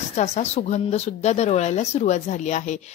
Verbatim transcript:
असा सुगंध सुद्धा दरवळायला सुरुवात झाली आहे.